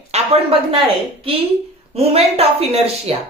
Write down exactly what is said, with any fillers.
आपण बघणार आहे की मुवमेंट ऑफ इनर्शिया